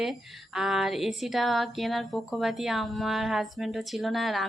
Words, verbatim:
আর এসিটা কেনার পক্ষপাতী আমার হাজব্যান্ডও ছিল না, আর